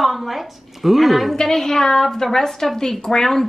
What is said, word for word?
omelet. Ooh. And I'm gonna have the rest of the ground